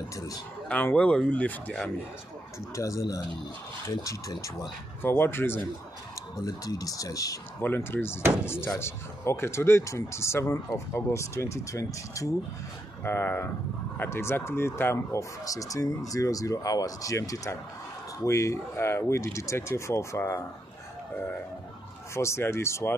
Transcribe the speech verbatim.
three. And where were you left the army? twenty twenty-one. For what reason? Voluntary discharge. Voluntary discharge. Okay, today, twenty-seventh of August twenty twenty-two, uh, at exactly time of sixteen hundred hours G M T time, we, uh, we the detective of uh, uh, First C I D SWAT